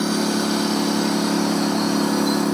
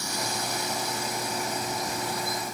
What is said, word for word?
(no speech)